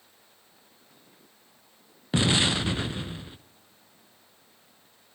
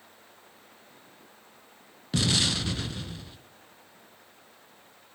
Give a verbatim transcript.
(no speech)